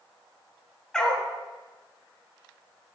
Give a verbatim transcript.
(no speech)